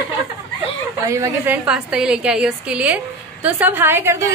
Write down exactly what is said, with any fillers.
और ये मेरी फ्रेंड पास्ता ही लेके आई है उसके लिए। तो सब हाय कर दो।